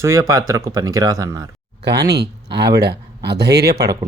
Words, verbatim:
సూయపాత్రకు పనికిరాదన్నారు. కానీ ఆవిడ అధైర్యపడకుండా